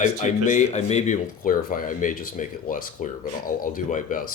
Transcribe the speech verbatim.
I, I may I may be able to clarify. I may just make it less clear, but I'll, I'll do my best.